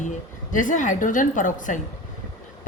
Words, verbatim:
जैसे hydrogen peroxide.